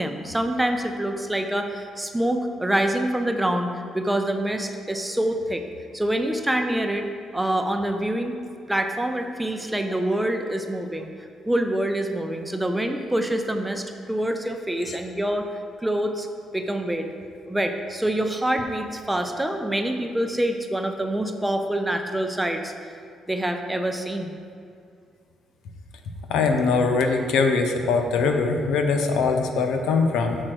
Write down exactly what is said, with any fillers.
Them. Sometimes it looks like a smoke rising from the ground because the mist is so thick. So when you stand near it uh, on the viewing platform, it feels like the world is moving. Whole world is moving. So the wind pushes the mist towards your face, and your clothes become wet. Wet. So your heart beats faster. Many people say it's one of the most powerful natural sights they have ever seen. I am now really curious about the river. Where does all this water come from?